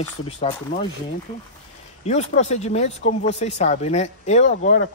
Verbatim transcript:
Substrato nojento. E os procedimentos, como vocês sabem, né? Eu agora